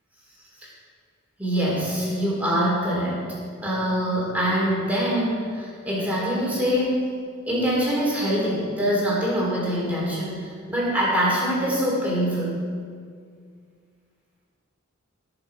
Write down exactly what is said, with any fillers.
Yes, you are correct. Uh, and then, exactly to say, intention is healthy. There is nothing wrong with the intention, but attachment is so painful.